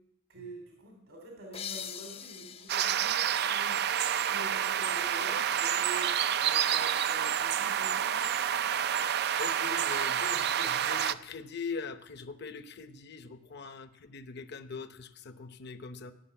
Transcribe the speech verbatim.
que du coup, en fait, t'avais pas de voiture. Crédit, après je repaye le crédit, je reprends un crédit de quelqu'un d'autre, est-ce que ça continue comme ça?